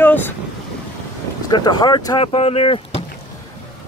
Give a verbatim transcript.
It's got the hard top on there.